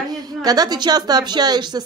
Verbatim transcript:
Когда ты часто общаешься